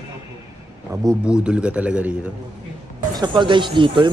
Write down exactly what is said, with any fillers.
Mabubudol ka talaga rito. Isa pa guys dito,